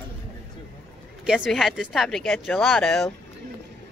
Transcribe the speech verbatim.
Guess we had to stop to get gelato.